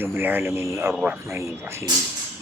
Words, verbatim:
Rabbil alamin ar-rahmanir rahim.